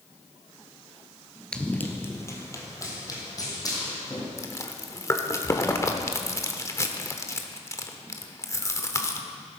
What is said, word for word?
(no speech)